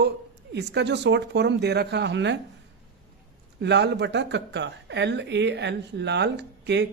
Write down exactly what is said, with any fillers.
तो इसका जो शॉर्ट फॉर्म दे रखा हमने लाल बटा कक्का, एल ए एल लाल के